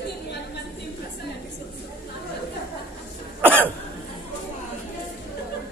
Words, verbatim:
(no speech)